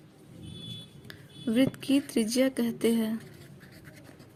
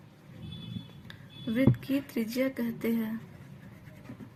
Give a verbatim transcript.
वृत्त की त्रिज्या कहते हैं।